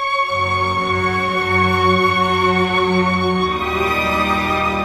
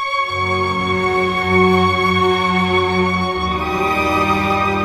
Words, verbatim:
(no speech)